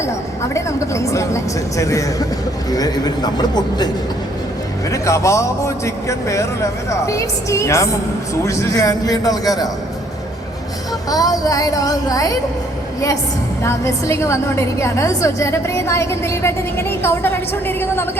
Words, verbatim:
അവിടെ നമുക്ക് പ്ലേസ് ചെറിയ ഇവര് നമ്മള് പൊട്ട് ഇവര് കബാബ് ചിക്കൻ വേറെ ലെവലാ. ഞാൻ സൂക്ഷിച്ച് ഹാൻഡിൽ ചെയ്യേണ്ട ആൾക്കാരാ. യെസ്, വിസിലിംഗ് വന്നുകൊണ്ടിരിക്കുകയാണ്. സോ ജനപ്രിയ നായകൻ ദിലീപേട്ടൻ ഇങ്ങനെ ഈ കൗണ്ടർ അടിച്ചുകൊണ്ടിരിക്കുന്നത് നമുക്ക്